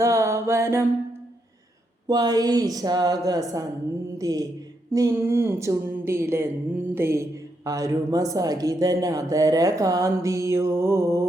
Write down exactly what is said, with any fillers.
വൃന്ദാവനം വൈശാഖസന്ധി നിൻ ചുണ്ടിലെന്തേ അരുമസഹിതനതര കാന്തിയോ